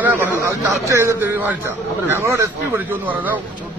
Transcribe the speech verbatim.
ചർച്ച ചെയ്ത് തീരുമാനിച്ച ഞങ്ങളോട് എസ് പി പഠിച്ചു എന്ന് പറയുന്നത്